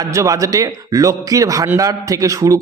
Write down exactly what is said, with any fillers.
রাজ্য বাজেটে লক্ষ্মীর ভাণ্ডার থেকে শুরু